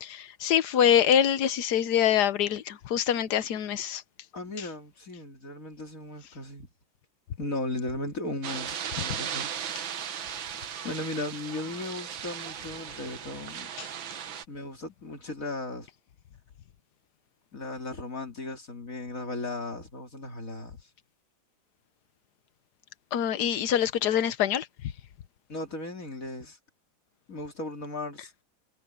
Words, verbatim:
Sí, fue el dieciséis de abril, justamente hace un mes. Ah, mira, sí, literalmente hace un mes casi. No, literalmente un mes. Bueno, mira, y a mí me gusta mucho el reggaetón. Me gustan mucho las, la- las románticas también, las baladas. Me gustan las baladas. Ah, ¿y, y solo escuchas en español? No, también en inglés. Me gusta Bruno Mars.